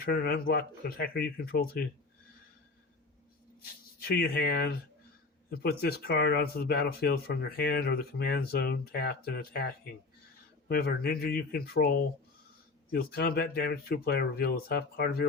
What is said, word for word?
turn and unblock attacker you control to to your hand, and put this card onto the battlefield from your hand or the command zone tapped and attacking. Whenever a ninja you control deals combat damage to a player, reveal the top card of your